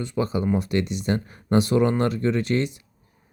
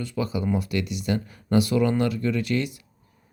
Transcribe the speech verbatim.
Bakalım haftaya diziden nasıl oranları göreceğiz.